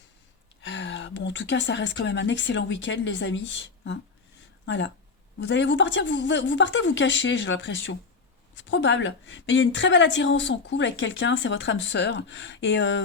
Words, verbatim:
Euh, bon, en tout cas, ça reste quand même un excellent week-end, les amis. Hein, voilà. Vous allez vous partir, vous, vous partez vous cacher, j'ai l'impression. C'est probable. Mais il y a une très belle attirance en couple avec quelqu'un, c'est votre âme sœur. Et... Euh,